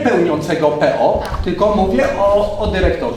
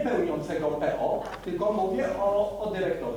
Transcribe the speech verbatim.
pełniącego P O, tylko mówię o, o dyrektorze.